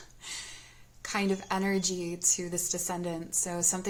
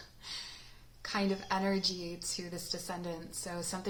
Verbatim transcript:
kind of energy to this descendant. So something